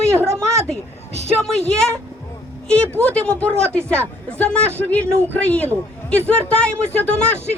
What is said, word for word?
громади, що ми є і будемо боротися за нашу вільну Україну. І звертаємося до наших